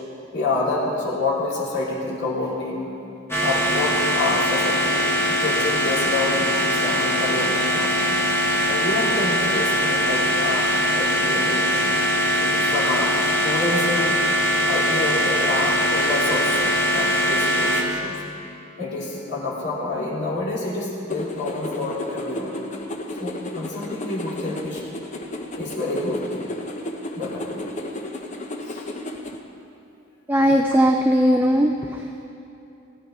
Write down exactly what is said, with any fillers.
Yeah, then so what will society think about the uh, what uh, society to change their learning and career? And we have to face in like uh, some uh, students in uh, in uh, lots of uh, face issues. It is uh, from uh, in nowadays it is very common for everyone. So consulting with education is very good. But uh, Yeah, exactly, you know.